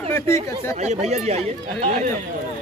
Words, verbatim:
आइए भैया जी आइए।